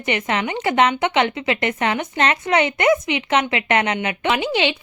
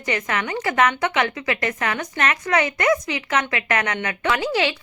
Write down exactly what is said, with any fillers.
చేశాను. ఇంకా దాంతో కలిపి పెట్టేశాను. స్నాక్స్ లో అయితే స్వీట్ కార్న్ పెట్టాను అన్నట్టు. Morning eight